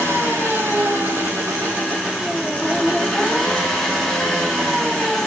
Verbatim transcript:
(no speech)